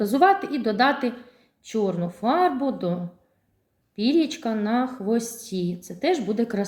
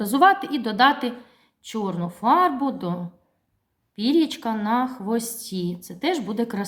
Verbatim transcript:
фантазувати і додати чорну фарбу до пір'ячка на хвості. Це теж буде красиво.